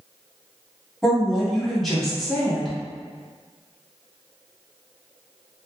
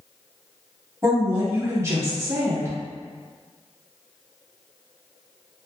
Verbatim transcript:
or what you have just said.